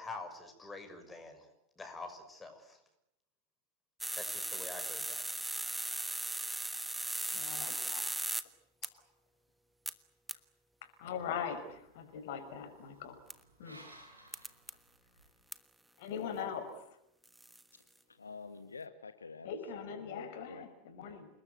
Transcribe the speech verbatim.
house is greater than the house itself. That's just the way I heard that. All right. I did like that, Michael. Hmm. Anyone else? Um, yeah, if I could ask. Hey, Conan. Yeah, go ahead. Good morning.